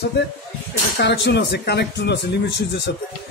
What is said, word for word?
সাথে এটা কানেকশন আছে, কানেক্টন আছে লিমিট সুইচের সাথে।